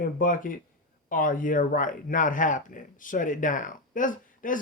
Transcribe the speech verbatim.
bucket, oh yeah, right, not happening. Shut it down. That's